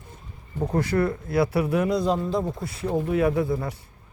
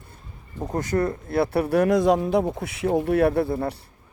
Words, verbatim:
Bu kuşu yatırdığınız anda bu kuş olduğu yerde döner.